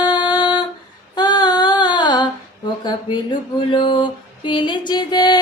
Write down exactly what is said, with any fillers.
ఒక పిలుపులో పిలిచితే